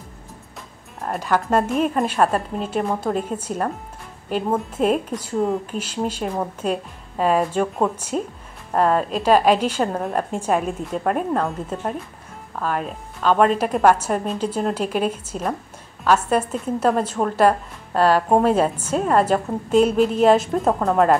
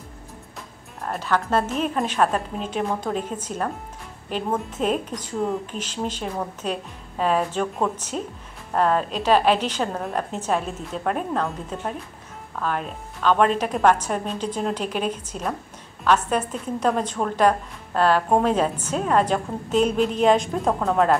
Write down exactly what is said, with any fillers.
ঢাকনা দিয়ে এখানে সাত আট মিনিটের মতো রেখেছিলাম। এর মধ্যে কিছু কিশমিশের মধ্যে যোগ করছি। এটা অ্যাডিশনাল, আপনি চাইলে দিতে পারেন, নাও দিতে পারেন। আর আবার এটাকে পাঁচ ছয় মিনিটের জন্য ঢেকে রেখেছিলাম। আস্তে আস্তে কিন্তু আমার ঝোলটা কমে যাচ্ছে, আর যখন তেল বেরিয়ে আসবে তখন আমার